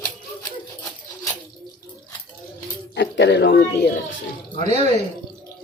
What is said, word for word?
একবারে রং দিয়ে রাখছে।